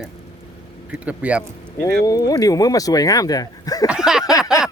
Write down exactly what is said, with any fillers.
ผิดกระเปียบโอ้นิ้วมือมาสวยงามแท้